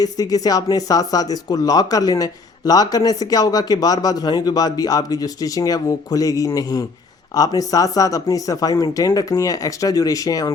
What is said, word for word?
इस तरीके से आपने साथ साथ इसको लॉक कर लेना है। लॉक करने से क्या होगा कि बार बार धुलाने के बाद भी आपकी जो स्टिचिंग है वो खुलेगी नहीं। आपने साथ साथ अपनी सफाई मेंटेन रखनी है, एक्स्ट्रा जो रेशे हैं